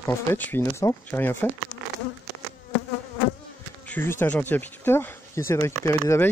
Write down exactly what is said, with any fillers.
En fait, je suis innocent, j'ai rien fait. Je suis juste un gentil apiculteur qui essaie de récupérer des abeilles.